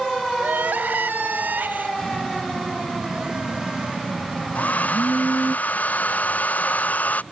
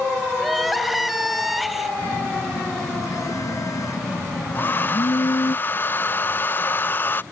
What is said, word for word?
(no speech)